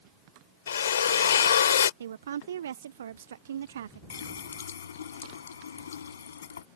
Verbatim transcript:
They were promptly arrested for obstructing the traffic.